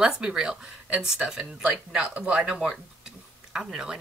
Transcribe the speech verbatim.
let's be real and stuff, and like, not, well, I know more, I don't know